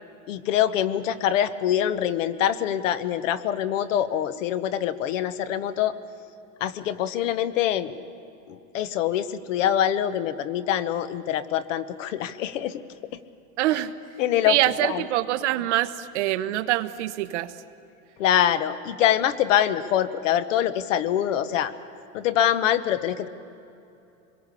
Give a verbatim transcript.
y creo que muchas carreras pudieron reinventarse en el, en el trabajo remoto o se dieron cuenta que lo podían hacer remoto, así que posiblemente eso, hubiese estudiado algo que me permita no interactuar tanto con la gente. Ah, en el sí, hospital. Hacer tipo cosas más, eh, no tan físicas. Claro, y que además te paguen mejor, porque a ver, todo lo que es salud, o sea, no te pagan mal, pero tenés que